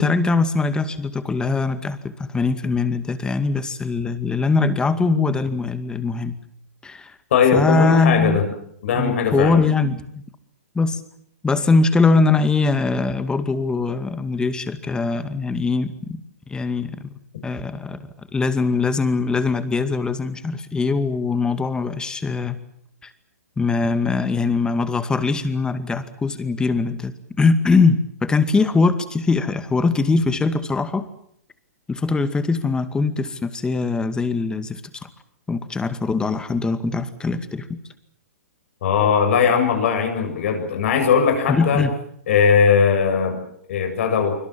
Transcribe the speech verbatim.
ترجع، بس ما رجعتش الداتا كلها، رجعت بتاع ثمانين في المية من الداتا يعني، بس ال- اللي انا رجعته هو ده الم- المهم. طيب ده اهم حاجه، ده ده اهم حاجه فحوار فعلا. يعني. بس بس المشكلة بقى إن أنا إيه، آه، برضو آه، مدير الشركة يعني إيه، يعني آه، لازم لازم لازم أتجازى ولازم مش عارف إيه، والموضوع ما بقاش آه، ما ما يعني ما, ما اتغفرليش إن أنا رجعت جزء كبير من الداتا. فكان في حوار كتير، حوارات كتير في الشركة بصراحة الفترة اللي فاتت، فما كنت في نفسية زي الزفت بصراحة، فما كنتش عارف أرد على حد ولا كنت عارف أتكلم في التليفون. اه لا يا عم، الله يعينك بجد. انا عايز اقول لك حتى آه آه، بتاع ده